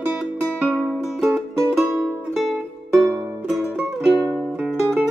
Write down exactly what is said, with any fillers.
(no speech)